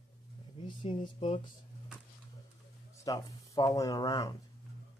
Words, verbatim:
Have you seen these books? Stop falling around.